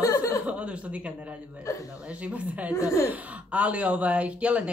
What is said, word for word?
ono što nikad ne radim, da ležimo zajedno. Ali ovaj, htjela